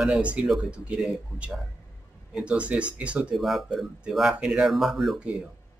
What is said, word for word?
van a decir lo que tú quieres escuchar. Entonces eso te va, a, te va a generar más bloqueo.